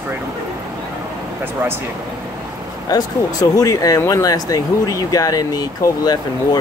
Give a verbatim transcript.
Freedom. That's where I see it going. That's cool. So who do you, and one last thing, who do you got in the Kovalev and Ward